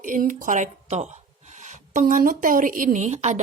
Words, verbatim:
incorrecto. Penganut teori ini adalah